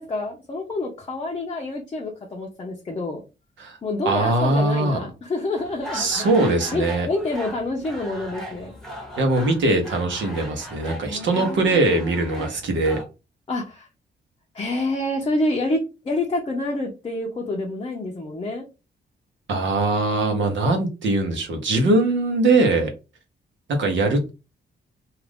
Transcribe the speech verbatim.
か、その本の代わりが YouTube かと思ってたんですけど、もうどうやらそうじゃないな。ああ、そうです見ね。見ても楽しむものですね。いや、もう見て楽しんでますね。なんか人のプレイ見るのが好きで、あ、へえ、それでやり、やりたくなるっていうことでもないんですもんね。ああ、まあなんて言うんでしょう。自分で、なんかやる